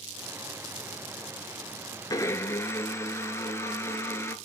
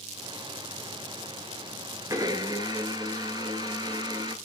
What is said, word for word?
(no speech)